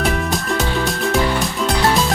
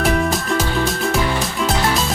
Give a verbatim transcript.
(no speech)